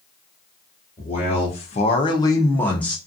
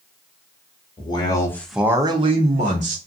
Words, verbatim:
Well, Farley months